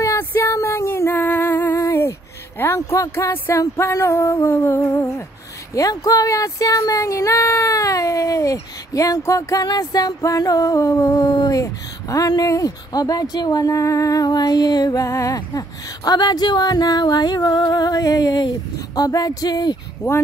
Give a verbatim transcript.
Yanko kasampano, yanko ya siamenina, yanko kana sampano, ane obaji wana waira, obaji wana wairo, obaji wana.